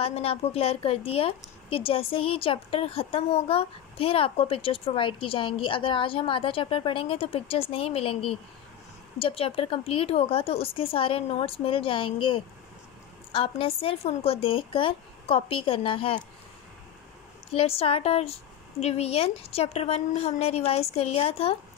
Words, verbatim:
मैंने आपको क्लियर कर दिया है कि जैसे ही चैप्टर ख़त्म होगा फिर आपको पिक्चर्स प्रोवाइड की जाएंगी। अगर आज हम आधा चैप्टर पढ़ेंगे तो पिक्चर्स नहीं मिलेंगी। जब चैप्टर कंप्लीट होगा तो उसके सारे नोट्स मिल जाएंगे, आपने सिर्फ उनको देखकर कॉपी करना है। Let's start our revision. Chapter one हमने रिवाइज़ कर लिया था,